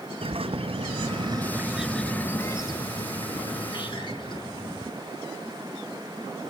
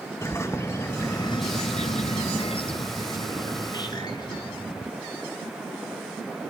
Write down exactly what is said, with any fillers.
(no speech)